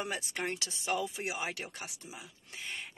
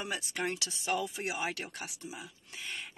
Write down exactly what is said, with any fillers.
It's going to solve for your ideal customer.